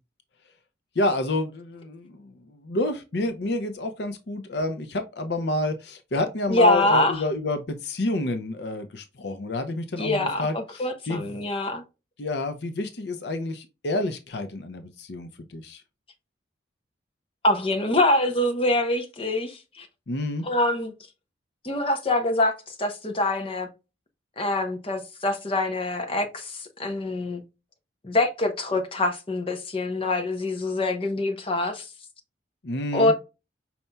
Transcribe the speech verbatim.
Ja, also, ne, mir mir geht's auch ganz gut. Ähm, ich habe aber mal wir hatten ja mal, äh, Ja, über über Beziehungen, äh, gesprochen. Da hatte ich mich dann auch mal ja, gefragt, vor wie kurzem, ja. ja, wie wichtig ist eigentlich Ehrlichkeit in einer Beziehung für dich? Auf jeden Fall ist es sehr wichtig. Mhm. Ähm, du hast ja gesagt, dass du deine ähm, dass dass du deine Ex, ähm, weggedrückt hast 'n bisschen, weil du sie so sehr geliebt hast. Und Mhm.